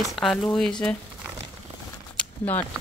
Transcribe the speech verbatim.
This aloo is uh, not